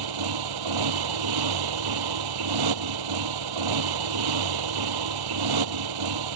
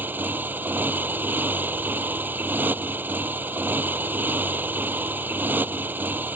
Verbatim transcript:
(no speech)